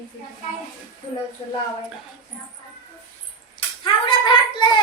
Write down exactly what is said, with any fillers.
फुलाचं लावायला.